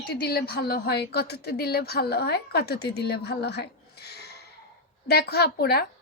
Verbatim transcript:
দিলে ভালো হয়, কততে দিলে ভালো হয়, কততে দিলে ভালো হয়। দেখো আপুরা,